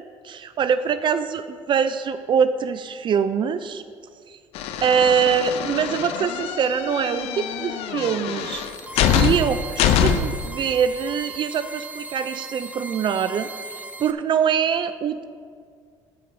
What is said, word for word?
Olha, por acaso vejo outros filmes, eh, mas eu vou-te ser sincera, não é o tipo de filmes que eu costumo ver, e eu já te vou explicar isto em pormenor, porque não é o